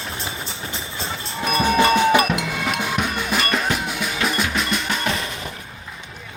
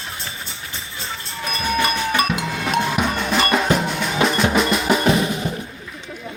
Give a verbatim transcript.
(no speech)